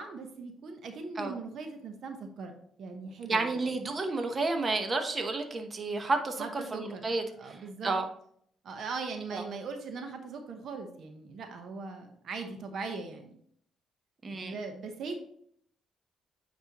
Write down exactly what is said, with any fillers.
بس بيكون أكِن آه. الملوخية ذات نفسها مسكّرة، يعني حلوة يعني كده. اللي يدوق الملوخية ما يقدرش يقول لِك أنتِ حاطة سُكّر حاطة في سُكّر، الملوخية دي، آه بالضبط، آه. آه، آه يعني ما آه. ما يقولش إن أنا حاطة سُكّر خالص يعني، لأ هو عادي طبيعية يعني. إمم. ب بس هي